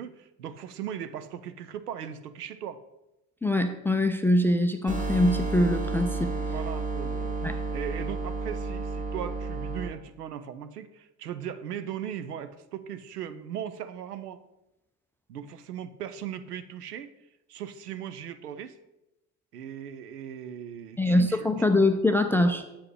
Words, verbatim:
donc forcément, il n'est pas stocké quelque part, il est stocké chez toi. Ouais, ouais, ouais, je j'ai j'ai compris un petit peu le principe. Voilà. Ouais. Et, et donc après, si, si toi, tu bidouilles un petit peu en informatique, tu vas te dire, mes données, ils vont être stockées sur mon serveur à moi. Donc forcément, personne ne peut y toucher, sauf si moi j'y autorise. Et, et Et euh, tu, sauf tu, en cas tu- de piratage.